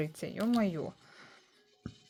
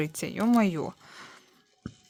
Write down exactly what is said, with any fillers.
Йо-моє.